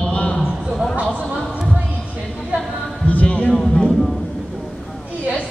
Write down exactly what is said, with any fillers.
好吗？是红袍是吗？是跟以前一样啊。以前一样。E S